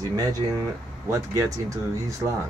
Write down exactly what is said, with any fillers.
Imagine what gets into his lungs.